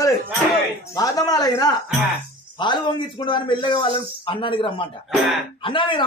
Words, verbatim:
పాదమాలైనా పాలు వంగించుకుంటా అని మెల్లగా వాళ్ళని అన్నానికి రమ్మంట అన్నానికి